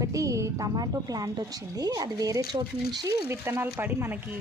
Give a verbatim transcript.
ఒకటి tomato plant వచ్చింది, అది వేరే చోటు నుంచి విత్తనాలు పడి మనకి